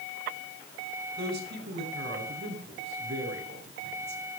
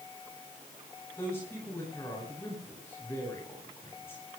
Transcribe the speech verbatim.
Those people that are out of influence vary over plants.